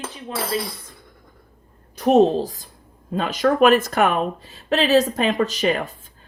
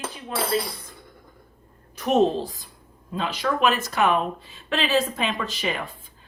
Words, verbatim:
One of these tools. Not sure what it's called, but it is a Pampered Chef.